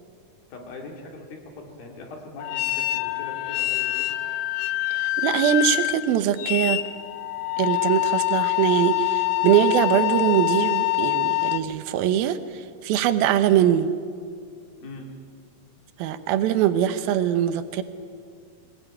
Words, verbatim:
طب عايزين شهادة نضيفة خالص، يعني انت حصل معاكي مشكلة قبل كده او حاجة زي كده؟ لا، هي مش فكرة مذكرة اللي تمت خاصة. احنا يعني بنرجع برضو للمدير، يعني الفوقية في حد أعلى منه، امم فقبل ما بيحصل مذكرة